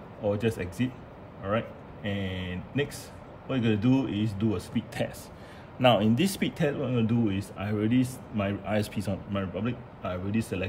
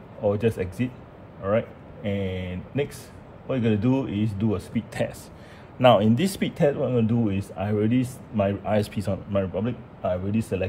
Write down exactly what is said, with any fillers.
or just exit. All right, and next, what you're gonna do is do a speed test. Now in this speed test, what I'm gonna do is I already my I S Ps on MyRepublic. I already select